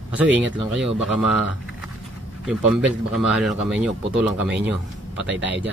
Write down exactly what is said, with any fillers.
Kaso ingat lang kayo, baka ma yung pambelt baka mahalo ng kamay nyo, puto lang kamay nyo, patay tayo dyan.